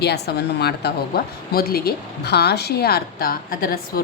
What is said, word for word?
ಅಭ್ಯಾಸವನ್ನು ಮಾಡ್ತಾ ಹೋಗುವ. ಮೊದಲಿಗೆ ಭಾಷೆಯ ಅರ್ಥ, ಅದರ ಸ್ವರೂಪ